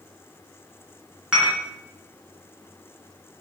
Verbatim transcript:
(no speech)